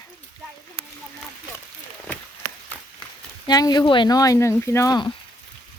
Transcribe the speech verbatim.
ยังอยู่ห่วยน้อยหนึ่งพี่น้อง